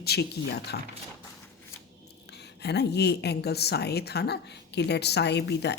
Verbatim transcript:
पीछे किया था, है ना। ये एंगल साए था ना कि लेट साए बी द